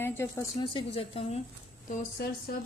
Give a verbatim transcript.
मैं जब फसलों से गुजरता हूँ तो सर सब